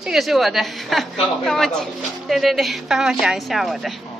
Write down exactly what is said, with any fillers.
这个是我的，帮我对对对，帮我讲一下我的。